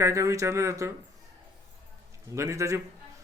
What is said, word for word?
काय काय विचारलं जातं, गणिताचे